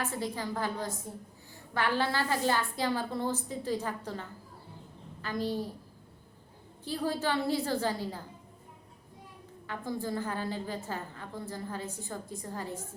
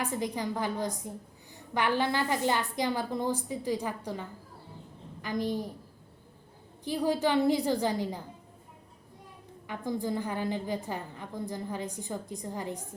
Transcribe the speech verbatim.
আছে দেখে আমি ভালো আছি, বা আল্লাহ না থাকলে আজকে আমার কোনো অস্তিত্বই থাকতো না। আমি কি হয়তো আমি নিজেও জানি না। আপনজন হারানোর ব্যথা, আপনজন হারাইছি, সব কিছু হারাইছি।